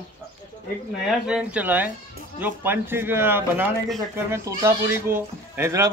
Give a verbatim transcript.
एक नया ट्रेंड चला है जो पंच बनाने के चक्कर में तोतापुरी को हैदराबाद